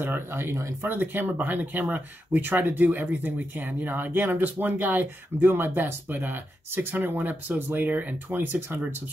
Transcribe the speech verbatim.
that are, uh, you know, in front of the camera, behind the camera. We try to do everything we can. You know, again, I'm just one guy. I'm doing my best, but uh, six hundred one episodes later and twenty-six hundred subscribers.